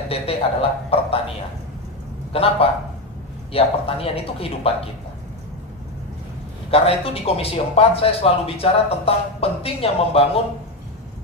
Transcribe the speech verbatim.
N T T adalah pertanian. Kenapa? Ya pertanian itu kehidupan kita. Karena itu di Komisi empat saya selalu bicara tentang pentingnya membangun